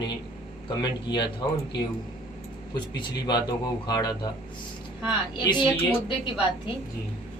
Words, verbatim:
ने कमेंट किया था, उनके कुछ पिछली बातों को उखाड़ा था। हाँ, ये भी एक मुद्दे की बात थी जी।